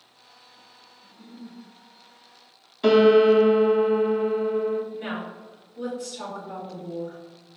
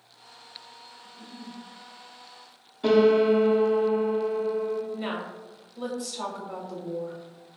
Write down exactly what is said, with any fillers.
Now, let's talk about the war.